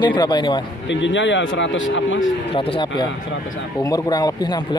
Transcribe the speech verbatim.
Ini berapa ini Mas? Tingginya ya seratus up Mas. seratus up ya? Nah, seratus up. Umur kurang lebih enam bulan.